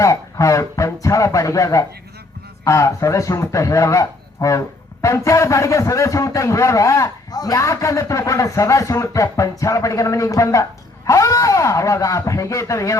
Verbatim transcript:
ಹೌದು ಪಂಚಾಳ ಬಾಡಿಗೆಯಾಗ ಆ ಸದಸ್ಯ ಮುತ್ತ ಹೇಳ್ದ ಹೌದು ಪಂಚಾಳ ಬಾಡಿಗೆ ಸದಸ್ಯ ಮುತ್ತಾಗ ಹೇಳ್ದ ಯಾಕಂದ್ರೆ ತಿಳ್ಕೊಂಡ ಸದಾಶಿವ ಮುತ್ತ ಪಂಚಾಳ ಬಾಡಿಗೆ ಮನೆಗೆ ಬಂದ ಹೌದು ಅವಾಗ ಆ ಬಾಡಿಗೆ ಇದ್ದವ ಏನ